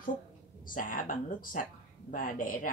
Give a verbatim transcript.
phúc xả bằng nước sạch và để ráo